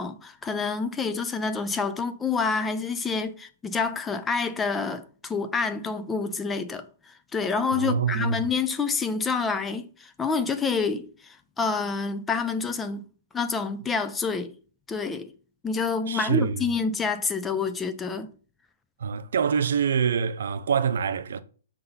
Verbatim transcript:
哦，可能可以做成那种小动物啊，还是一些比较可爱的图案动物之类的。对，然后就把它们哦，捏出形状来，然后你就可以呃把它们做成那种吊坠，对，你就蛮有纪是念价值的，我觉得。啊，吊坠是啊挂在哪里比较？